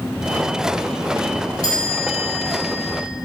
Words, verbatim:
(no speech)